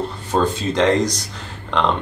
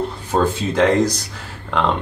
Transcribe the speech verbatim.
for a few days. Um,